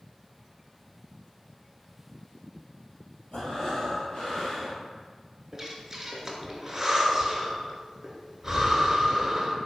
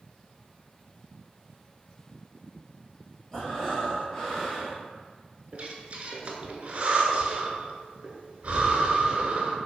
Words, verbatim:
(no speech)